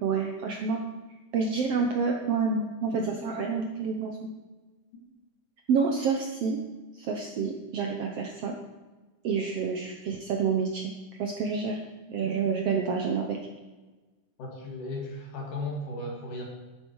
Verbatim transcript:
Ouais, franchement, bah, je dirais un peu ouais, non, en fait, ça sert à rien d'écouter les poissons. Non, sauf si sauf si j'arrive à faire ça et je je fais ça de mon métier. Tu vois ce que je veux dire? Je je je gagne de l'argent avec. Ah tu et tu feras comment pour, heu, pour y